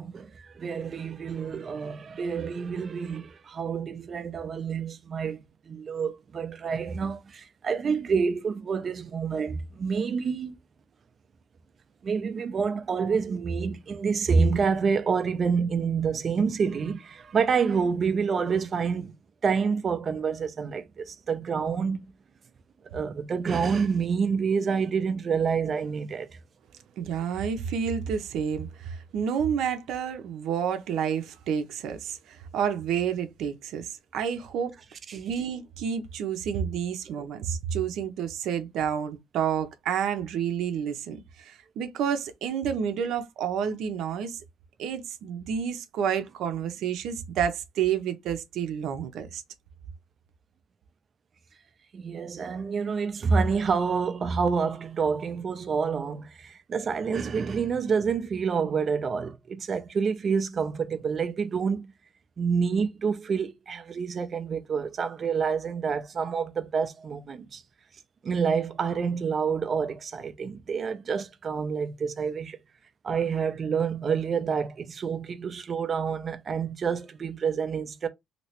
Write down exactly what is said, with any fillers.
where we will uh, where we will be how different our lives might look. But right now I feel grateful for this moment. Maybe maybe we won't always meet in the same cafe or even in the same city, but I hope we will always find time for conversation like this. The ground uh, the ground mean ways I didn't realize I needed. Yeah, I feel the same. No matter what life takes us or where it takes us, I hope we keep choosing these moments, choosing to sit down, talk, and really listen. Because in the middle of all the noise, it's these quiet conversations that stay with us the longest. Yes, and you know it's funny how how after talking for so long, the silence between us doesn't feel awkward at all. It's actually feels comfortable. Like we don't need to fill every second with words. I'm realizing that some of the best moments in life aren't loud or exciting. They are just calm like this. I wish I had learned earlier that it's okay to slow down and just be present instead